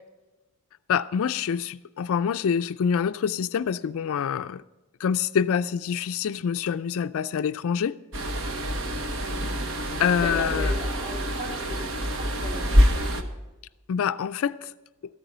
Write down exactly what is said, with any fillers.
Bah, moi, je suis enfin, moi, j'ai j'ai connu un autre système parce que bon, heu, comme c'était pas assez difficile, je me suis amusée à le passer à l'étranger. Heu, bah, en fait